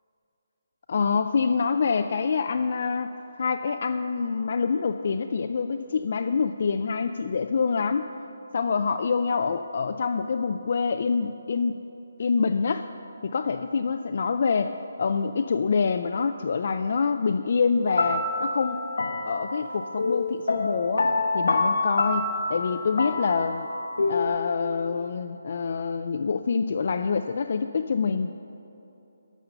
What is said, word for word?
Ờ, phim nói về cái anh à, hai cái anh má lúm đồng tiền rất là dễ thương với cái chị má lúm đồng tiền, hai anh chị dễ thương lắm. Xong rồi họ yêu nhau ở ở trong một cái vùng quê yên yên yên bình á. Thì có thể cái phim nó sẽ nói về ờ, những cái chủ đề mà nó chữa lành, nó bình yên và nó không ở cái cuộc sống đô thị xô bồ á. Thì bà nên coi, tại vì tôi biết là ờ, ờ, những bộ phim chữa lành như vậy sẽ rất là giúp ích cho mình.